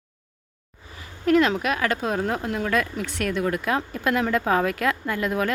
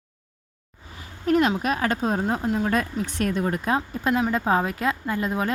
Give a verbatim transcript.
ഇനി നമുക്ക് അടപ്പ് തുറന്ന് ഒന്നും കൂടെ മിക്സ് ചെയ്ത് കൊടുക്കാം. ഇപ്പം നമ്മുടെ പാവയ്ക്ക നല്ലതുപോലെ